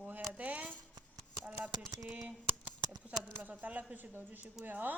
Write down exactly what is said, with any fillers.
뭐 해야 돼? 달러 표시, 에프 사 눌러서 달러 표시 넣어주시고요.